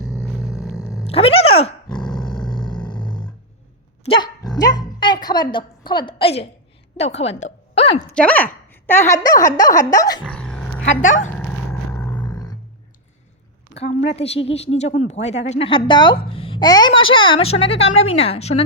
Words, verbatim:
খাবি না তো? যা যা, আয় খাবার দাও, খাবার দাও, ওই যে দাও খাবার দাও। ও যাবা? তা হাত দাও, হাত দাও, হাত দাও, হাত দাও। কামড়াতে শিখিস নি যখন ভয় দেখাস না, হাত দাও। এই মশা, আমার সোনাকে কামড়াবি না। সোনা